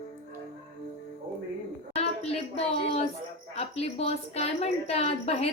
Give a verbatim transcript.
आपली बॉस आपली बॉस काय म्हणतात बाहेर